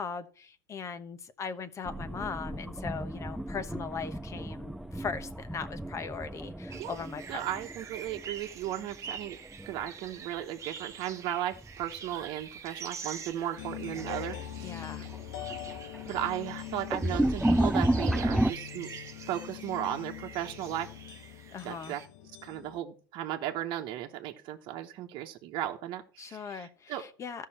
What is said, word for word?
job and I went to help my mom. And so, you know, personal life came first and that was priority Yeah, over my no, I completely agree with you one hundred percent because I can relate like different times in my life, personal and professional life. One's been more important than the other. Yeah. But I feel like I've known some people that they are just m- focus more on their professional life. That, Uh-huh. that's kind of the whole time I've ever known them, if that makes sense. So I just kind of curious what your outlook on that. Sure. So, Yeah,